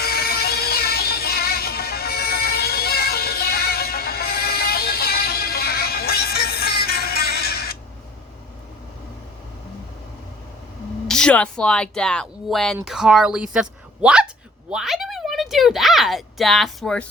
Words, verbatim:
Just like that, when Carly says, "What? Why do we want to do that?" That's where